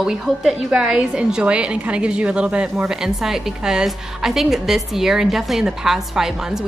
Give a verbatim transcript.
We hope that you guys enjoy it and it kind of gives you a little bit more of an insight, because I think this year and definitely in the past five months,